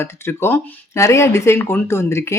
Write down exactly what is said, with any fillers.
பார்த்துட்டு இருக்கோம். நிறைய டிசைன் கொண்டு வந்திருக்கேன்.